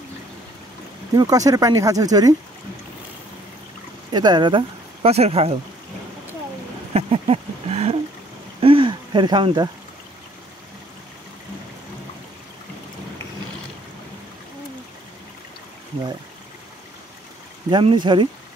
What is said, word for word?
तिमी कसरी पानी खाछौ छोरी? यता हेर त कसरी खायौ? फेरि खाऊ नि त। जाम्नी छोरी